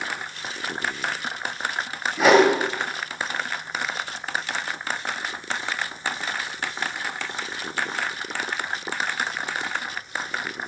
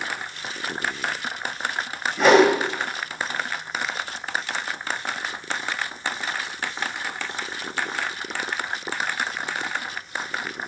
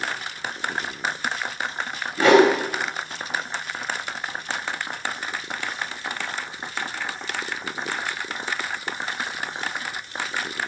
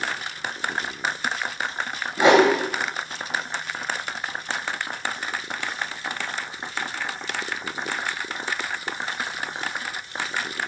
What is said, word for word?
(no speech)